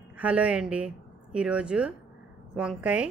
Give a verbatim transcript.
hello అండి, ఈరోజు వంకాయ